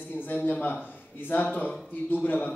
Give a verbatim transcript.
zemljama i zato i Dubrava